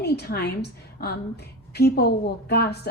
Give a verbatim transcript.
Many times um, people will gossip